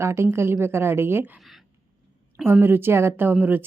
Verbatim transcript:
starting ಕಲಿಬೇಕಾರೆ ಅಡುಗೆ ಒಮ್ಮೆ ರುಚಿ ಆಗುತ್ತೆ ಒಮ್ಮೆ ರುಚಿ